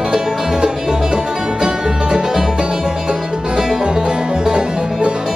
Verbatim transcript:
(no speech)